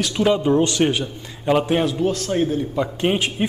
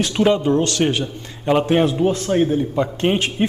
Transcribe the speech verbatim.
misturador, ou seja, ela tem as duas saídas ali para quente e